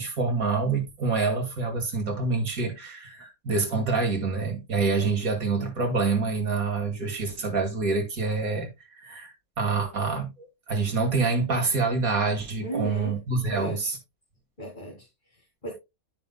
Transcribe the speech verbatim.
formal e com ela foi algo assim totalmente descontraído, né? E aí a gente já tem outro problema aí na justiça brasileira, que é a, a, a gente não tem a imparcialidade Uhum. com os réus. Verdade, verdade. Mas